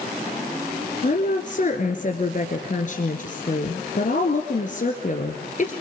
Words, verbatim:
"I'm not certain," said Rebecca conscientiously, "but I'll look in the circular. It's